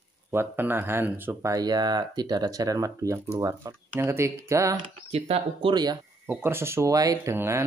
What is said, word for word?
buat penahan supaya tidak ada cairan madu yang keluar. Yang ketiga, kita ukur ya, ukur sesuai dengan